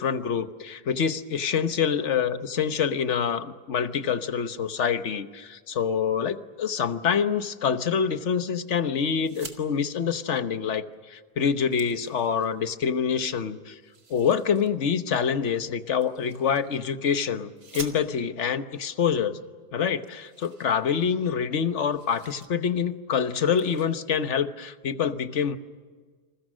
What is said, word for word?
different group, which is essential uh, essential in a multicultural society. So like sometimes cultural differences can lead to misunderstanding, like prejudice or discrimination. Overcoming these challenges require, require education, empathy, and exposure. Right. So traveling, reading, or participating in cultural events can help people become